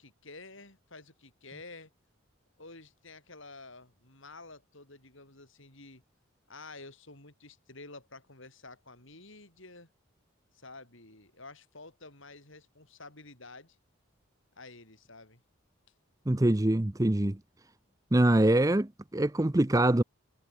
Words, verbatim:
que quer, faz o que quer. Hoje tem aquela mala toda, digamos assim, de ah, eu sou muito estrela para conversar com a mídia, sabe? Eu acho que falta mais responsabilidade a eles, sabe? Entendi, entendi. Não, é, é complicado.